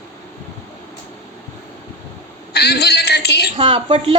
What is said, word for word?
हा बोला काकी. हा पटलं